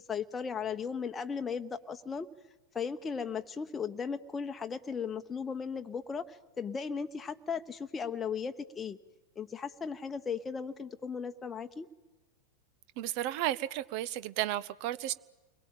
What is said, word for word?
تسيطري على اليوم من قبل ما يبدأ أصلًا، فيمكن لمّا تشوفي قدّامِك كل الحاجات اللي مطلوبة منِّك بُكرة، تبدئي إن أنتِ حتى تشوفي أولوياتِك إيه. أنتِ حاسة إن حاجة زي كده ممكن تكون مناسبة معاكِ؟ بصراحة هي فكرة كويسة جدًا، أنا ما فكّرتش